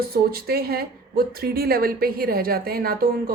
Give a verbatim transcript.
सोचते हैं वो थ्री डी लेवल पे ही रह जाते हैं, ना तो उनको